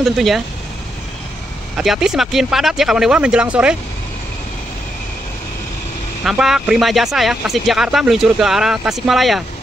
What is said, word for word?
tentunya. Hati-hati semakin padat ya kawan dewa menjelang sore. Nampak Prima Jasa ya, Tasik Jakarta meluncur ke arah Tasikmalaya.